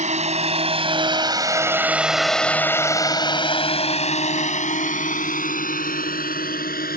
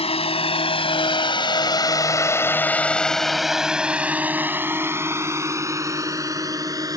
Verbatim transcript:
(no speech)